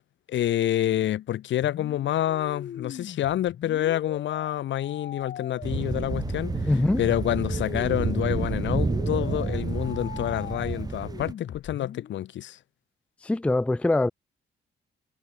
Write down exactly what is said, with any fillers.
eh, porque era como más, no sé si under, pero era como más, más indie, más alternativo, toda la cuestión. Ujú. Pero cuando sacaron Do I Wanna Know, todo el mundo en toda la radio, en todas partes, escuchando Arctic Monkeys. Sí, claro, pues que la